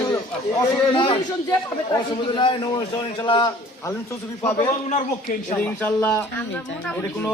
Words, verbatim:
অসুবিধা নাই, ইনশাল্লাহ হালিম চৌধুরী পাবে ইনশাল্লাহ।